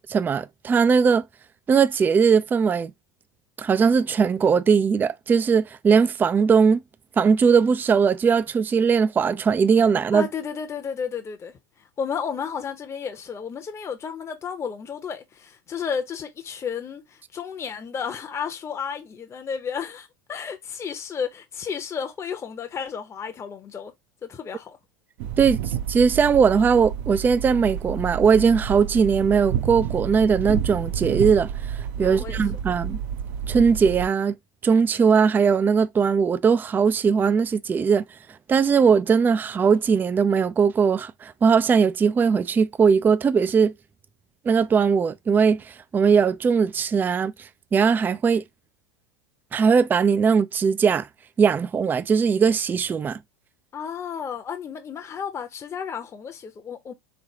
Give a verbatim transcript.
什么？他那个那个节日氛围好像是全国第一的，就是连房东房租都不收了，就要出去练划船，一定要拿到。啊，对对对对对对对对对，我们我们好像这边也是的，我们这边有专门的端午龙舟队，就是就是一群中年的阿叔阿姨在那边气势气势恢宏的开始划一条龙舟，就特别好。对，其实像我的话，我我现在在美国嘛，我已经好几年没有过国内的那种节日了，比如啊，像我也是。啊、春节啊、中秋啊，还有那个端午，我都好喜欢那些节日，但是我真的好几年都没有过过，我好我好想有机会回去过一过，特别是那个端午，因为我们有粽子吃啊，然后还会还会把你那种指甲染红来，就是一个习俗嘛。哦哦，你们你们还有把指甲染红的习俗？我我